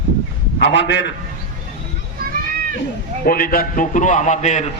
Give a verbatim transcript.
আমাদের কলিজার টুকরো, আমাদের